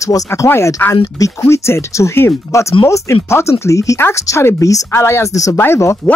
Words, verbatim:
was acquired and bequeathed to him. But most importantly, he asked Charibis, alias the survivor, what